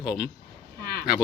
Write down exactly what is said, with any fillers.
ผม